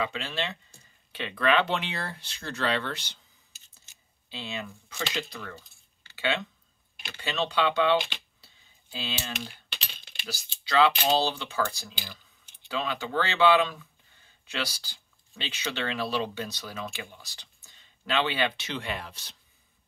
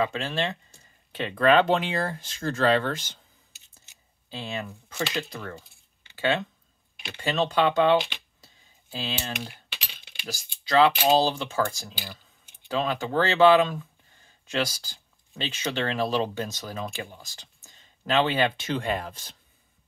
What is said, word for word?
Drop it in there. Okay, grab one of your screwdrivers and push it through. Okay, the pin will pop out, and just drop all of the parts in here. Don't have to worry about them. Just make sure they're in a little bin so they don't get lost. Now we have two halves.